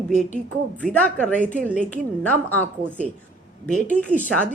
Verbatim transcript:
बेटी को विदा कर रहे थे, लेकिन नम आंखों से। बेटी की शादी